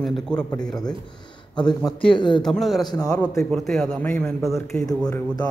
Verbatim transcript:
என்று கூறப்படுகிறது. அது மத்திய தமிழக அரசின் ஆர்வத்தை பொறுத்தே அது அமையும் என்பதற்கு இது ஒரு உதாரணம்.